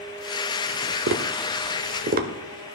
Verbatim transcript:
(no speech)